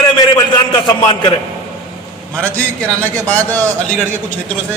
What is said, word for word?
मेरे बलिदान का सम्मान करें। महाराज जी, किराना के बाद अलीगढ़ के कुछ क्षेत्रों से